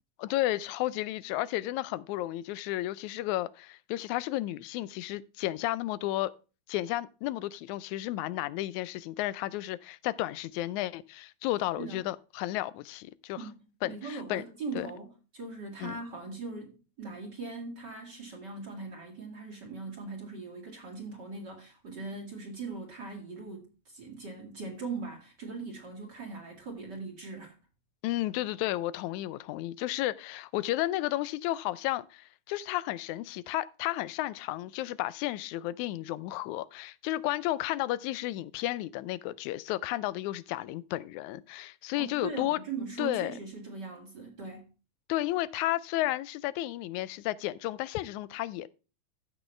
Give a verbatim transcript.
对，超级励志，而且真的很不容易，就是尤其是个，尤其她是个女性，其实减下那么多，减下那么多体重，其实是蛮难的一件事情，但是她就是在短时间内做到了，我觉是的，得很了不起，就很嗯，里本头有个本对，镜头，就是他嗯好像就是哪一天他是什么样的状态，哪一天他是什么样的状态，就是有一个长镜头，那个我觉得就是记录他一路减减减重吧，这个历程就看下来特别的励志。嗯，对对对，我同意，我同意，就是我觉得那个东西就好像。就是他很神奇，他他很擅长，就是把现实和电影融合，就是观众看到的既是影片里的那个角色，看到的又是贾玲本人，所以哦，就有对哦，这多，么说确实对，是这个样子。对，对，因为他虽然是在电影里面是在减重，但现实中他也